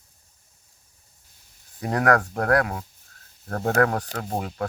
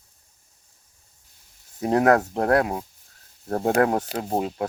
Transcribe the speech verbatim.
Семена зберемо, заберемо з собою.